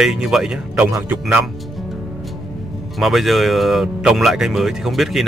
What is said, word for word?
như vậy nhé, trồng hàng chục năm mà bây giờ trồng lại cây mới thì không biết khi